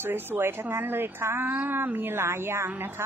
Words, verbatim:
สวยๆทั้งนั้นเลยค่ะมีหลายอย่างนะคะ